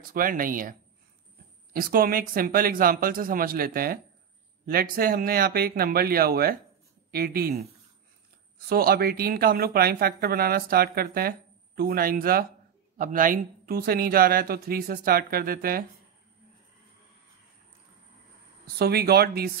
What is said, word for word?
Square नहीं है। इसको हम एक सिंपल एग्जांपल से समझ लेते हैं। लेट्स से हमने यहाँ पे एक नंबर लिया हुआ है एटीन। सो so, अब एटीन का हम लोग प्राइम फैक्टर बनाना स्टार्ट करते हैं। टू नाइन जा, अब नाइन टू से नहीं जा रहा है तो थ्री से स्टार्ट कर देते हैं। So we got these